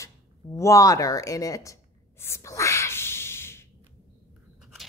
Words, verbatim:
water in it. Splash.